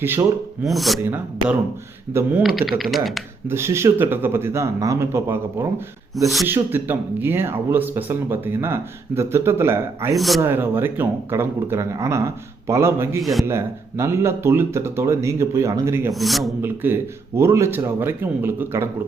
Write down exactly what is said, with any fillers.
கிஷோர், மூணு பார்த்தீங்கன்னா தருண். இந்த மூணு திட்டத்தில் இந்த சிசு திட்டத்தை பற்றி தான் நாம் இப்போ பார்க்க போகிறோம். இந்த சிசு திட்டம் ஏன் அவ்வளோ ஸ்பெஷல்னு பார்த்தீங்கன்னா, இந்த திட்டத்தில் ஐம்பதாயிரம் வரைக்கும் கடன் கொடுக்குறாங்க. ஆனால் பல வங்கிகளில் நல்ல தொழில் திட்டத்தோடு நீங்கள் போய் அணுகுறீங்க அப்படின்னா உங்களுக்கு ஒரு லட்ச ரூபா வரைக்கும் உங்களுக்கு கடன் கொடுக்குறாங்க.